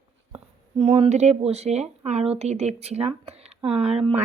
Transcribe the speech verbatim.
মন্দিরে বসে আরতি দেখছিলাম আর